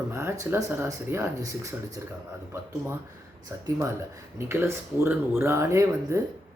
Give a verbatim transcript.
மேட்ச்சில் சராசரியாக அஞ்சு சிக்ஸ் அடிச்சிருக்காங்க. அது பத்துமா? சத்தியமாக இல்லை. நிக்கலஸ் பூரன் ஒரு ஆளே வந்து